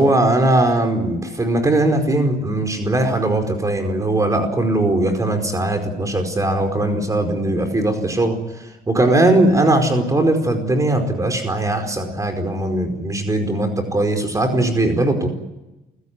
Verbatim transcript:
هو انا في المكان اللي انا فيه مش بلاقي حاجه بارت تايم، اللي هو لا كله يا ثماني ساعات اتناشر ساعه، هو كمان بسبب ان بيبقى فيه ضغط شغل. وكمان انا عشان طالب فالدنيا ما بتبقاش معايا احسن حاجه، اللي هم مش بيدوا مرتب كويس وساعات مش بيقبلوا